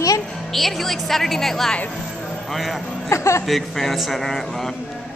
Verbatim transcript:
And he likes Saturday Night Live. Oh yeah, big fan of Saturday Night Live.